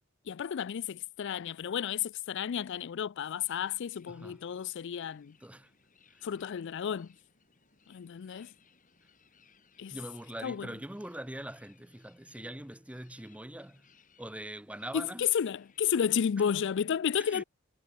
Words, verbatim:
Y aparte también es extraña, pero bueno, es extraña acá en Europa. Vas a Asia y supongo que Ajá. todos serían To- frutas del dragón. ¿Entendés? Yo me Es, está burlaría, pero bueno. yo me burlaría de la gente, fíjate. Si hay alguien vestido de chirimoya o de ¿Qué es, qué guanábana, es una, qué es una chirimboya? Me estás me estás tirando.